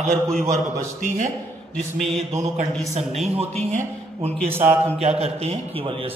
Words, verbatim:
अगर कोई वर्ब बचती है जिसमें ये दोनों कंडीशन नहीं होती हैं, उनके साथ हम क्या करते हैं, केवल यस